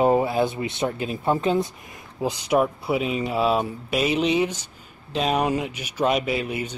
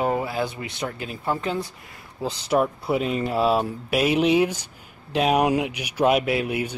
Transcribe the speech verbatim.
So as we start getting pumpkins, we'll start putting um, bay leaves down, just dry bay leaves